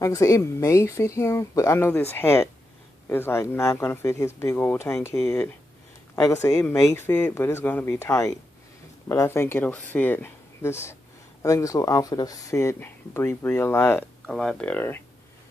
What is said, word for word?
Like I said, it may fit him, but I know this hat is like not gonna fit his big old tank head. Like I said, it may fit, but it's gonna be tight. But I think it'll fit this. I think this little outfit will fit Bree Bree a lot, a lot better.